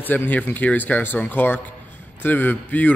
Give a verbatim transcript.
Devin here from Kiri's Car Store in Cork. Today we have a beautiful